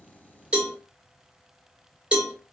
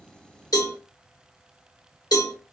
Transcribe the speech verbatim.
(no speech)